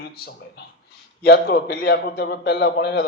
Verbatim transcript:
સમયનો યાદ કરો પેલી આકૃતિ આપણે પહેલા ભણેલા